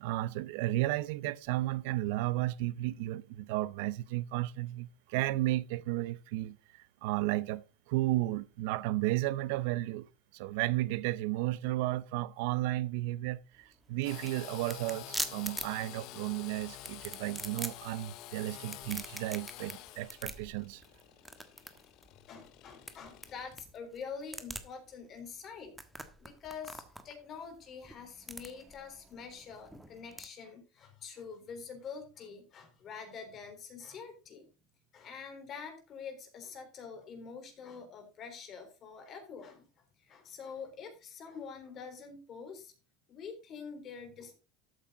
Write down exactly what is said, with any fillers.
Uh, so uh, realizing that someone can love us deeply even without messaging constantly can make technology feel uh, like a cool, not a measurement of value. So when we detach emotional worth from online behavior, we feel ourselves from a kind of loneliness created by you know unrealistic digital expe- expectations. That's a really important insight because technology has made us measure connection through visibility rather than sincerity. And that creates a subtle emotional uh, pressure for everyone. So if someone doesn't post, we think they're dis-